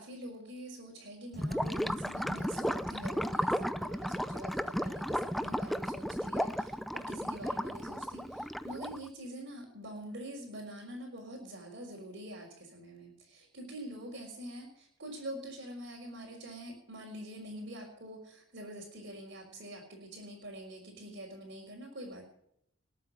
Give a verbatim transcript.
काफ़ी लोगों की ये सोच है कि यहाँ पे मैं किसी के बारे में नहीं सोचती, मैं सिर्फ अपने बारे में नहीं सोचती। मैं किसी के बारे में नहीं सोचती। मगर ये चीज़ें ना बाउंड्रीज़ बनाना ना बहुत ज़्यादा ज़रूरी है आज के समय में। क्योंकि लोग ऐसे हैं, कुछ लोग तो शर्म हया के मारे चाहे मान लीजिए नहीं भी आपको ज़बरदस्ती करेंगे आपसे, आपके पीछे नहीं पड़ेंगे कि ठीक है तुम्हें नहीं करना कोई बात